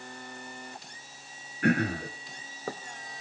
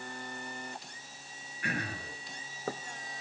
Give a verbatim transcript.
(no speech)